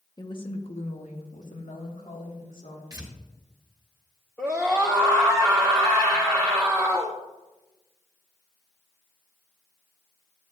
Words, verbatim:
They listened gloomily with a melancholy and song.